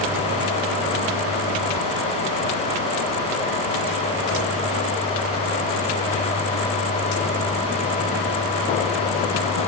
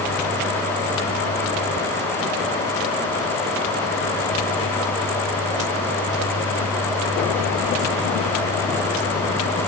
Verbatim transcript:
(no speech)